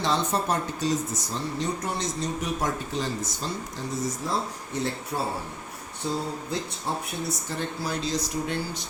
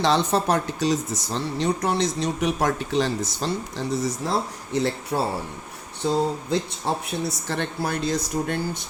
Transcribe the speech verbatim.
the alpha particle is this one, neutron is neutral particle and this one, and this is now electron. So which option is correct, my dear students?